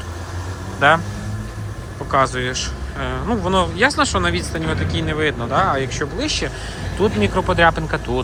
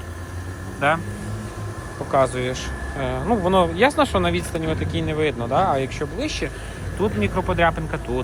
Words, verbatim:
Да? Показуєш. Ну, воно ясно, що на відстані отакій не видно, да? А якщо ближче, тут мікроподряпинка, тут